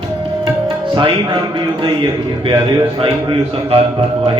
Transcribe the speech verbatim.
ਸਾਈ ਨਾਮ ਵੀ ਉਹਦਾ ਹੀ ਹੈ ਗੁਰੂ ਪਿਆਰਿਓ, ਸਾਈ ਵੀ ਉਸ ਅਕਾਲ ਪੁਰਖ ਵਾਹਿਗੁਰੂ